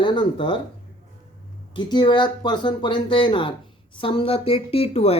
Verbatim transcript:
आल्यानंतर किती वेळात पर्सन पर्यंत येणार. समजा ते टी टू आहे